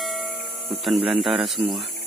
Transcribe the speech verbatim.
Hutan belantara semua.